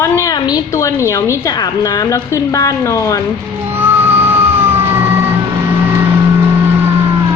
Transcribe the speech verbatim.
ตอนเนี่ยมีตัวเหนียวมีจะอาบน้ำแล้วขึ้นบ้านนอน